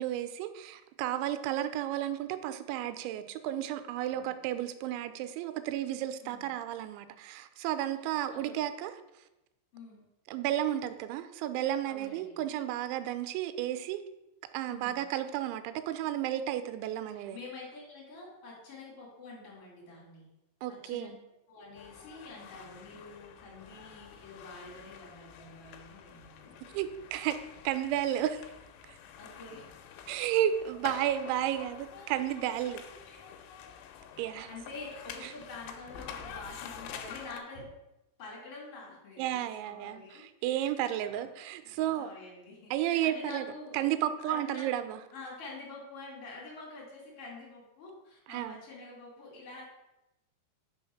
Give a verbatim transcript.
వేసి కావాలి కలర్ కావాలనుకుంటే పసుపు యాడ్ చేయొచ్చు. కొంచెం ఆయిల్ ఒక టేబుల్ స్పూన్ యాడ్ చేసి ఒక మూడు విజిల్స్ దాకా రావాలనమాట. సో, అదంతా ఉడికాక హ్మ్. బెల్లం ఉంటది కదా! సో, బెల్లం అనేది అవునండి. కొంచెం బాగా దంచి ఏసి ఆహ్, బాగా కలుపుతామనమాట. అంటే కొంచెం అది మెల్ట్ అయితది బెల్లం అనేది. మేమైతే గనక పచ్చెనగపప్పు అంటామండి దాన్ని. ఓకే. పచ్చెనగపప్పు అనేసి అంటారు. మీరు కంది ఏదో వాడేదని ఇందాక అర్థమైంది. క కందాలు. ఓకే. బాయ్ బాయ్ గాదు. కంది బ్యాళ్ళు. యాహ్! అంటే ఒక్కొక్క ప్రాంతంలో ఒక్కొక్క భాష ఉంటదని నాకది పలకడం రాలేదు. యాహ్! యాహ్! యాహ్! సారీ. ఏం పర్లేదు. సో, సారీ అండి. అయ్యో! ఏం అంటే పర్లేదు. మాకు కందిపప్పు అంటారు అట్లా చూడబ్బా! ఆ! కందిపప్పు అంటారు. అదే మాకొచ్చేసి కందిపప్పు, ఆ! ఆహ్, పచ్చెనగపప్పు ఇలా